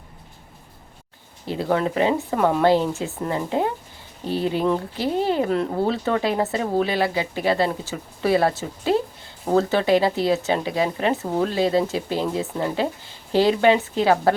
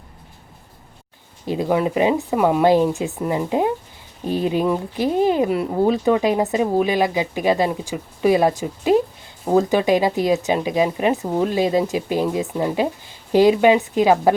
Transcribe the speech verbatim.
ఇదిగోండి ఫ్రెండ్స్, మా అమ్మాయి ఏం చేసిందంటే ఈ రింగ్కి ఊలుతోటైనా సరే, ఊలు ఇలా గట్టిగా దానికి చుట్టూ ఇలా చుట్టి ఊలుతోటైనా తీయొచ్చు అంటే, కానీ ఫ్రెండ్స్ ఊలు లేదని చెప్పి ఏం చేసిందంటే హెయిర్ బ్యాండ్స్కి రబ్బర్